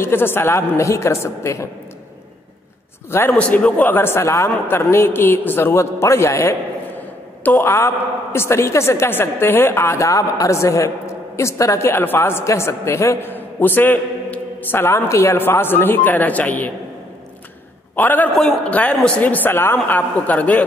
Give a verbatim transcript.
तरीके से सलाम नहीं कर सकते हैं। गैर मुस्लिमों को अगर सलाम करने की ज़रूरत पड़ जाए तो आप इस तरीके से कह सकते हैं, आदाब अर्ज़ है, इस तरह के अल्फाज कह सकते हैं। उसे सलाम के ये अल्फाज नहीं कहना चाहिए। और अगर कोई गैर मुस्लिम सलाम आपको कर दे